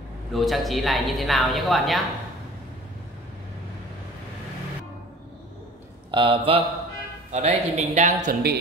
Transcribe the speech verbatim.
Đồ trang trí này như thế nào nhé các bạn nhé. À, vâng, ở đây thì mình đang chuẩn bị